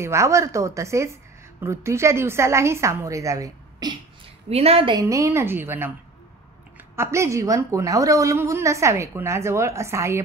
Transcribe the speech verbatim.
वावरतो तसेच मृत्यूच्या दिवसालाही सामोरे जावे. विना दैन्येन जीवनम. आपले जीवन कोणावर अवलंबून नसावे, कोणाजवळ असहाय्य